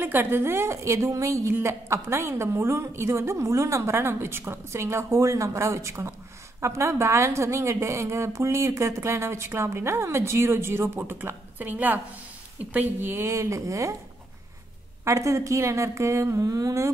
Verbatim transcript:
அடுத்தது எதுவுமே இல்லை அப்படின்னா இந்த முழு இது வந்து முழு நம்பராக நம்ம வச்சுக்கணும் சரிங்களா, ஹோல் நம்பராக வச்சுக்கணும். அப்படின்னா பேலன்ஸ் வந்து இங்கே இங்கே புள்ளி இருக்கிறதுக்குலாம் என்ன வச்சுக்கலாம் அப்படின்னா நம்ம ஜீரோ ஜீரோ போட்டுக்கலாம் சரிங்களா. இப்போ ஏழு அடுத்தது கீழே என்ன இருக்குது மூணு